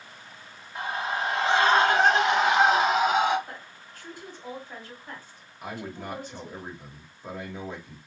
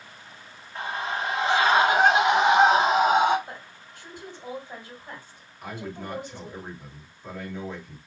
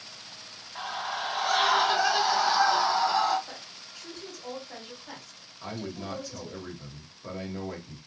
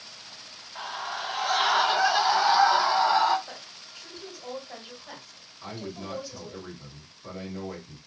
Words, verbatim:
I would not tell everybody, but I know I can